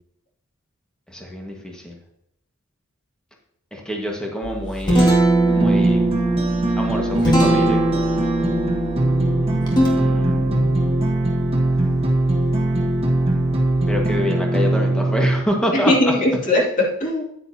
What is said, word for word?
Eso es bien difícil. Es que yo soy como muy, muy amoroso con mi familia. Pero que vivir en la calle también está feo. Exacto.